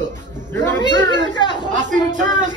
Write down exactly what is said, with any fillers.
You're gonna turn. I see the turns.